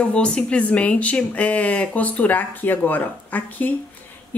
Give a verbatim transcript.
Eu vou simplesmente é, costurar aqui agora, ó, aqui